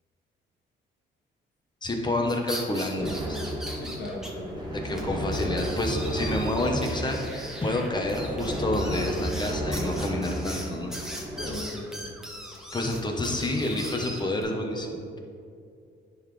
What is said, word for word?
Sí puedo andar calculando, dices, de que con facilidad, pues si me muevo en zigzag, puedo caer justo donde es la casa y no caminar tanto, ¿no? Pues entonces sí, elijo ese poder, es buenísimo.